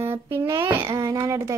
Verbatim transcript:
പിന്നെ ഞാനെടുത്ത